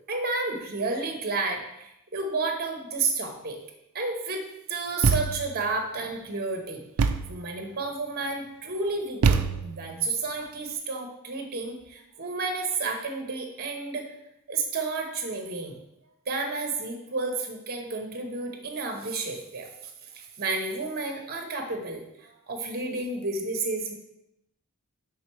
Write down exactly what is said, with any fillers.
And I'm really glad you brought out this topic. And with uh, such a depth and clarity, women empowerment truly begins when society stop treating women as secondary and start treating them as equals who can contribute in every shape. Many women are capable of leading businesses,